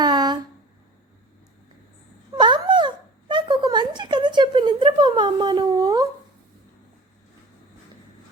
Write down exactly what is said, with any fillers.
మా అమ్మ నాకు ఒక మంచి కథ చెప్పి నిద్రపో మా అమ్మ నువ్వు.